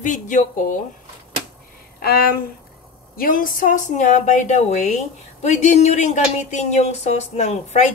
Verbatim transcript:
video ko. Um, yung sauce niya, by the way, pwede nyo rin gamitin yung sauce ng fried